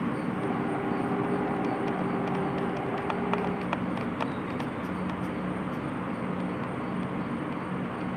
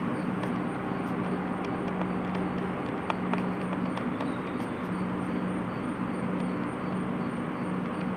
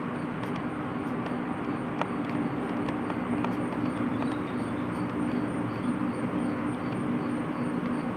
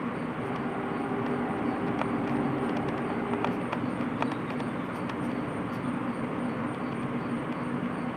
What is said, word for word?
(no speech)